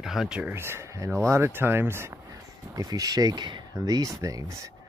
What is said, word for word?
hunters, and a lot of times if you shake these things,